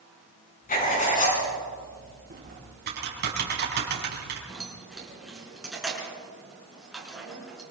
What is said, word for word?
(no speech)